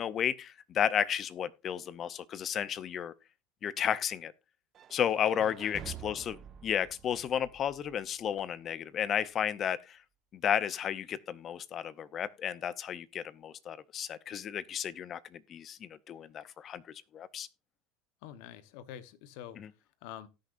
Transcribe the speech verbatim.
weight, that actually is what builds the muscle because essentially you're you're taxing it. So I would argue explosive, yeah, explosive on a positive and slow on a negative. And I find that that is how you get the most out of a rep, and that's how you get a most out of a set. Because like you said, you're not going to be, you know, doing that for hundreds of reps. Oh, nice. Okay, s- so, Mhm. um,